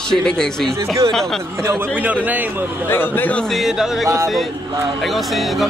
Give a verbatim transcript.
Shit, they can't see. It's, it's good though, because we know we know the name of it. They, they gonna see it though. They gonna see it. They gonna see it.